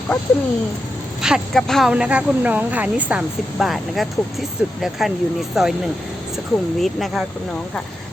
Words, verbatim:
ก็จะมีผัดกะเพรานะคะคุณน้องค่ะนี่สามสิบบาทนะคะถูกที่สุดแล้วค่ะอยู่ในซอยหนึ่งสุขุมวิทนะคะคุณน้องค่ะ